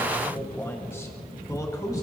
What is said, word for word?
Four points. For a coast